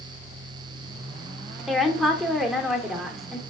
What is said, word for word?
They're unpopular and unorthodox, and